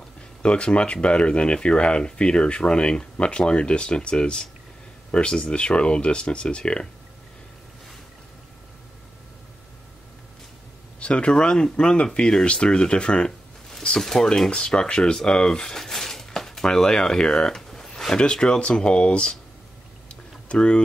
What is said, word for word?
It looks much better than if you had feeders running much longer distances versus the short little distances here. So to run, run the feeders through the different supporting structures of my layout here, I've just drilled some holes through